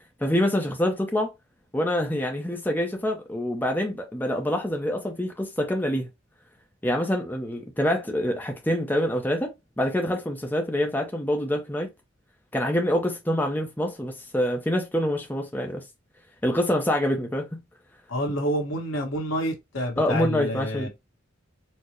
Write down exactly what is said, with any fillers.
ففي مثلا شخصيات بتطلع وانا يعني لسه جاي اشوفها، وبعدين ب- بد- بلاحظ ان دي اصلا في قصه كامله ليها. يعني مثلا تابعت حاجتين تقريبا او ثلاثه، بعد كده دخلت في المسلسلات اللي هي بتاعتهم برضه دارك نايت. كان عاجبني قوي قصه انهم عاملين في مصر، بس آه، في ناس بتقول انه مش في مصر يعني، بس القصه نفسها عجبتني، فاهم. اه اللي هو مون مون نايت اه بتاع مون ال نايت، معلش.